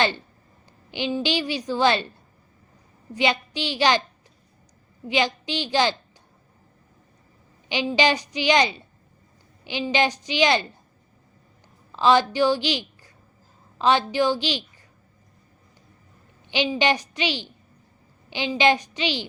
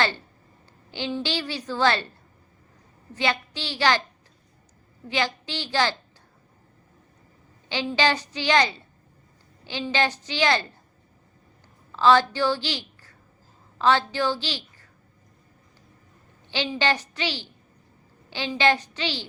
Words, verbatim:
individual, व्यक्तिगत, व्यक्तिगत, industrial, industrial, औद्योगिक, औद्योगिक, इंडस्ट्री, इंडस्ट्री,